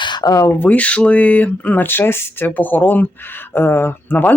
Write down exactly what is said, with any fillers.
вийшли на честь похорон Навального.